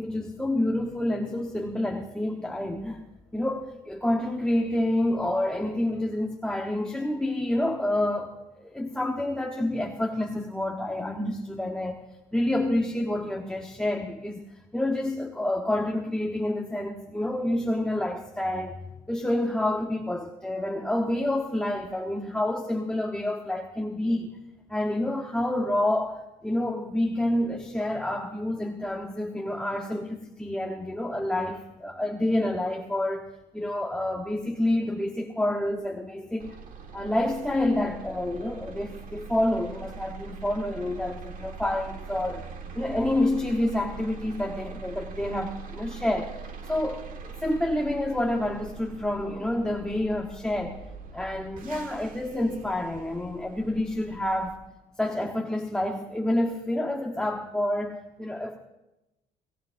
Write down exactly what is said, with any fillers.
which is so beautiful and so simple at the same time. You know, your content creating or anything which is inspiring shouldn't be, you know, uh, it's something that should be effortless, is what I understood, and I really appreciate what you have just shared because, you know, just uh, content creating in the sense, you know, you're showing a lifestyle, you're showing how to be positive and a way of life. I mean, how simple a way of life can be, and you know how raw, you know, we can share our views in terms of, you know, our simplicity and, you know, a life, a day in a life, or you know, uh, basically the basic quarrels and the basic uh, lifestyle that, uh, you know, they, they follow, they must have been following in terms of, you know, fights or, you know, any mischievous activities that they that they have, you know, shared. So simple living is what I've understood from, you know, the way you have shared. And yeah, it is inspiring. I mean, everybody should have such effortless life, even if, you know, if it's up or, you know, if